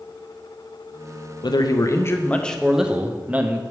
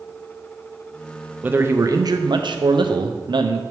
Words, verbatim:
Whether he were injured much or little, none